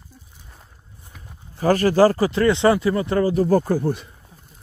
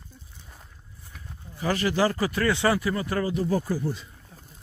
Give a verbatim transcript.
Kaže Darko, tri centimetra duboko bude.